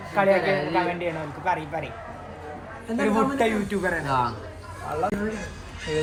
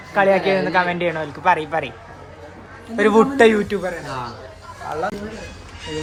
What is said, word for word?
കളിയാക്കി കമന്റ് ചെയ്യണോ? പറയും പറയും ഒരു വുട്ട യൂട്യൂബർ ആണ്.